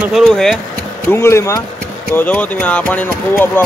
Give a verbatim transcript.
શરૂ છે ડુંગળીમાં તો જો તમે આ પાણીનો કૂવો આપણો